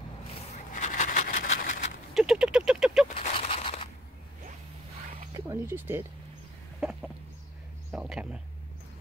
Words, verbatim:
Tuk, tuk, tuk, tuk, tuk, tuk, tuk. Come on, you just did. Not on camera.